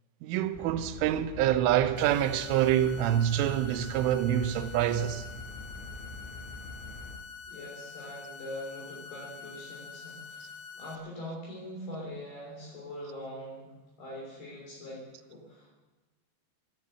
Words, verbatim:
You could spend a lifetime exploring and still discover new surprises. Yes, and uh, move to conclusions. After talking for uh, so long, I feels like